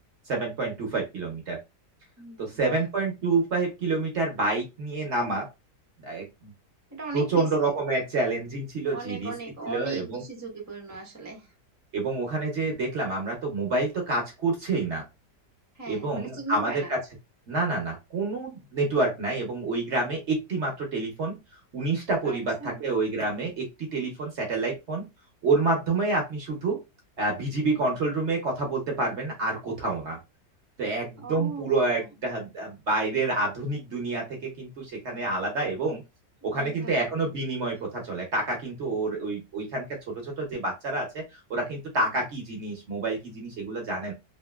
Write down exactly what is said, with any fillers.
Seven point two five kilometre. তো seven point two five kilometre bike নিয়ে নামা এক এটা অনেক প্রচন্ড বেশি। রকমের চ্যালেঞ্জিং ছিল, জি অনেক, রিস্কি অনেক, ছিল অনেক এবং বেশি ঝুঁকিপূর্ণ আসলে। এবং ওখানে যেয়ে দেখলাম আমরা তো মোবাইল তো কাজ করছেই না হ্যাঁ, এবং মানে সিগন্যাল পায় আমাদের না। কাছে না, না, না কোনো নেটওয়ার্ক নাই এবং ওই গ্রামে একটি মাত্র টেলিফোন। উনিশ টা পরিবার আচ্ছা। থাকে ওই গ্রামে। একটি টেলিফোন, স্যাটেলাইট ফোন। ওর মাধ্যমে আপনি শুধু আ বিজিবি কন্ট্রোল রুমে কথা বলতে পারবেন আর কোথাও না। তো একদম পুরো ও! একটা আ বাইরের আধুনিক দুনিয়া থেকে কিন্তু সেখানে আলাদা এবং ওখানে হুম, কিন্তু হুম। এখনো বিনিময় প্রথা চলে। টাকা কিন্তু ওর ওই ঐখানকার ছোট, ছোট যে বাচ্চারা আছে ওরা কিন্তু টাকা কি জিনিস, মোবাইল কি জিনিস এগুলো জানে না।